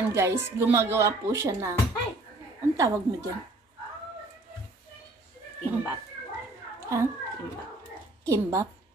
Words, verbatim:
Guys, gumagawa po siya ng, ang tawag mo dyan? Kimbap. Ha? Kimbap. Kimbap?